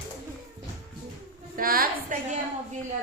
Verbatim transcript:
Tak, z takiego